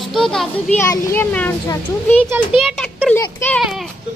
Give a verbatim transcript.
तो दादू भी आ लिए, मैं चाचू भी चलती है ट्रैक्टर लेके।